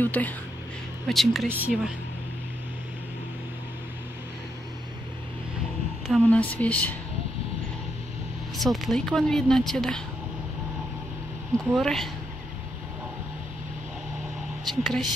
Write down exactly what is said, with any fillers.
Очень красиво. Там у нас весь Солт-Лейк, вон видно отсюда. Горы. Очень красиво.